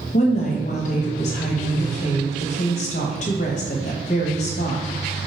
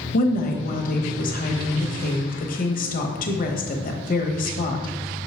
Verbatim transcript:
One night, while David was hiding in the cave, the king stopped to rest at that very spot.